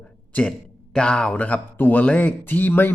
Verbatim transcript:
เจ็ด เก้านะครับตัวเลขที่ไม่